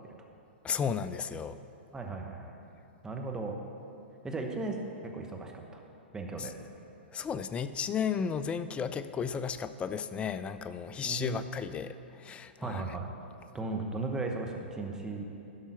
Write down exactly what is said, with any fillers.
そうなんですよ。はいはいはい。なるほど。えじゃあいちねん結構忙しかった勉強で。そうですね、いちねんの前期は結構忙しかったですね。なんかもう必修ばっかりで、はいはいはい。どのどのぐらい忙しかった？いちにち